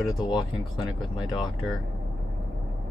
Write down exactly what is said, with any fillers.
Go to the walk-in clinic with my doctor.